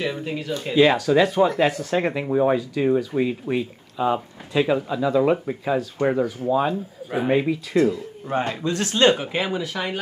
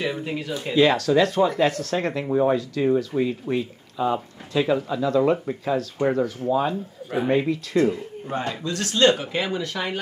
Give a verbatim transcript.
Everything is okay. Yeah, so that's what that's the second thing we always do is we we uh, take a, another look, because where there's one, right, there may be two. Right. We'll just look. Okay, I'm going to shine light.